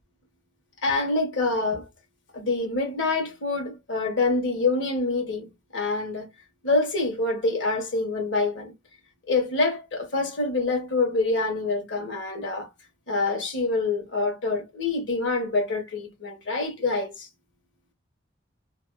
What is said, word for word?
And like uh, the midnight food uh, done the union meeting, and we'll see what they are saying one by one. If left first will be leftover biryani will come, and uh, uh, she will uh, tell we demand better treatment, right guys?